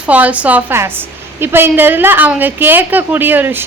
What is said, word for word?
Falls of as. இப்போ இந்த இதில் அவங்க கேட்கக்கூடிய ஒரு விஷயம்